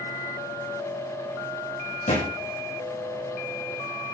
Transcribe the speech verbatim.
(no speech)